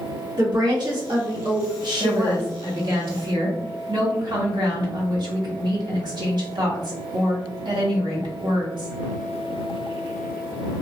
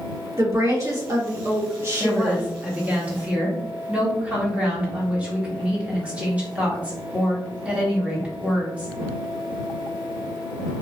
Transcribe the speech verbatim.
The branches of the oak shivered. There was, I began to fear, no common ground on which we could meet and exchange thoughts, or, at any rate, words.